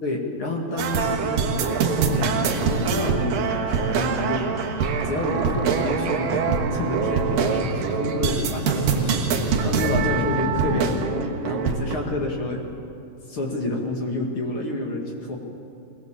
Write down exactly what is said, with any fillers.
对，然后当你只要有侧面把它当指导教授给特别多，然后每次上课的时候说自己的红薯又丢了，又有人去偷。